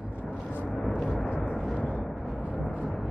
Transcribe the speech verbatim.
(no speech)